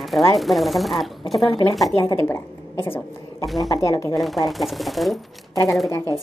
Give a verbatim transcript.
probar, bueno, comenzamos a, estas fueron las primeras partidas de esta temporada, esas son, las primeras partidas de lo que duelen cuadras clasificatorias, trata lo que tengas que decir.